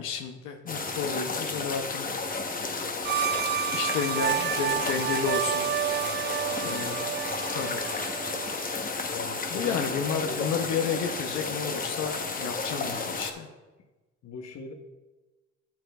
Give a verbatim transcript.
işinde mutlu oluyorsun. Hayatın işten dengeli olsun. Tabii. Bu yani bunları, bunları bir yere getirecek ne olursa yapacağım yani işte. Bu şimdi